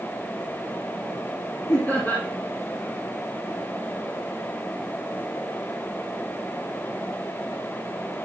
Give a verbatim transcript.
(no speech)